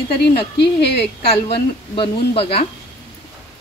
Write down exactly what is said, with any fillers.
तरी नक्की हे कालवण बनवून बघा।